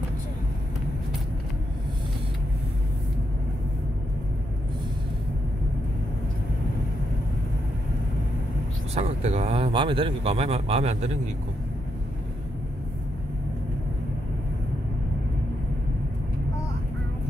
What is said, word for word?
삼각대가 마음에 드는 게 있고 마음에, 마음에 안 드는 게 있고.